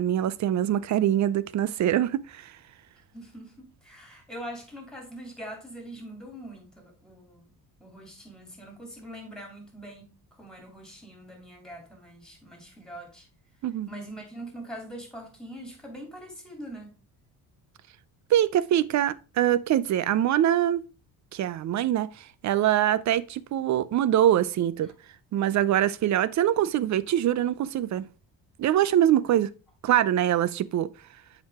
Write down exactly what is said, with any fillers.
Pra mim, elas têm a mesma carinha do que nasceram. Eu acho que no caso dos gatos, eles mudam muito o, o rostinho, assim. Eu não consigo lembrar muito bem como era o rostinho da minha gata mais, mais filhote. Uhum. Mas imagino que no caso das porquinhas fica bem parecido, né? Fica, fica. Uh, quer dizer, a Mona, que é a mãe, né? Ela até, tipo, mudou, assim, e tudo. Mas agora as filhotes eu não consigo ver, te juro, eu não consigo ver. Eu acho a mesma coisa. Claro, né? Elas, tipo,